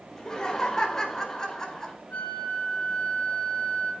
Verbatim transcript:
(no speech)